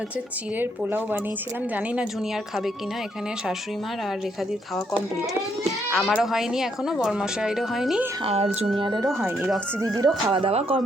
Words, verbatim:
হচ্ছে চিড়ের পোলাও বানিয়েছিলাম, জানি না জুনিয়ার খাবে কিনা। এখানে শাশুড়ি মার আর রেখাদির খাওয়া কমপ্লিট, আমারও হয়নি এখনও, বরমশাইয়েরও হয়নি আর জুনিয়ারেরও হয়নি, রক্সি দিদিরও খাওয়া দাওয়া কম।